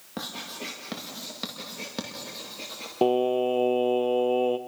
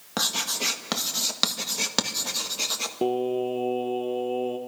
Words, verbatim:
Oh.